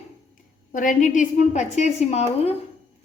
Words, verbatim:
ஒரு ரெண்டு டீஸ்பூன் பச்சரிசி மாவு,